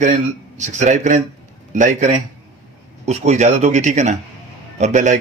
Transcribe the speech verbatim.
करें, सब्सक्राइब करें, लाइक करें, उसको इजाज़त होगी, ठीक है ना, और बेल आइकन